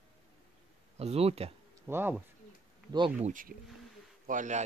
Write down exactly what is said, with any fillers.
Зутя, labas, duok bučkį. Valia.